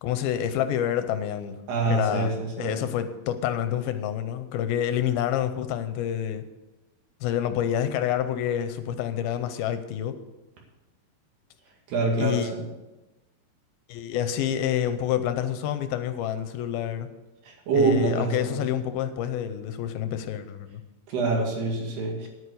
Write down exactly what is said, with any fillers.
¿Cómo se...? Flappy Bird también Ah, sí, sí, era... sí. Eso fue totalmente un fenómeno. Creo que eliminaron justamente... de- O sea, yo no podía descargar porque supuestamente era demasiado adictivo. Claro, claro, sí. Y, y así eh, un poco de Plantas vs Zombies también jugaba en el celular. Uh, Eh, Plantas aunque eso salió un poco después de, de su versión en P C, ¿verdad? Claro, sí, sí, sí.